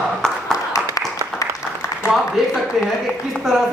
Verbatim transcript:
तो आप देख सकते हैं कि किस तरह